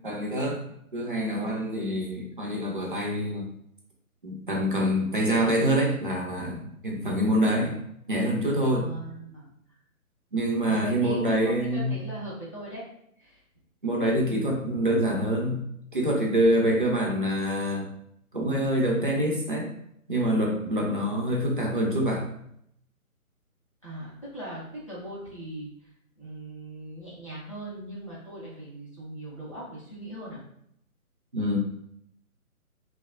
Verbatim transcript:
Cần thì thớt, cứ hay nấu ăn thì coi như là vừa tay, cần cầm tay dao tay thớt đấy là là cái phần cái môn đấy nhẹ hơn chút thôi. Nhưng mà cái môn đấy tôi thấy tôi thấy là hợp với tôi đấy. môn đấy thì kỹ thuật đơn giản hơn. Kỹ thuật thì đưa về cơ bản là cũng hơi hơi giống tennis đấy, nhưng mà luật luật nó hơi phức tạp hơn chút bạn. À, tức là pickleball thì ừm, nhẹ nhàng hơn nhưng mà tôi lại phải dùng nhiều đầu óc để suy nghĩ hơn à? Ừ.